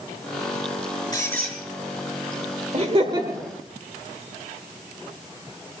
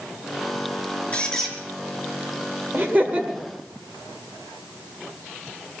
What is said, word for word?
(no speech)